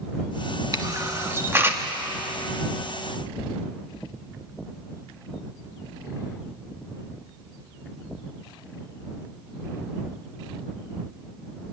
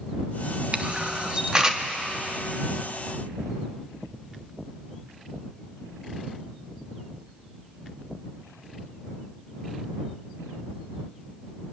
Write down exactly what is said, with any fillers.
(no speech)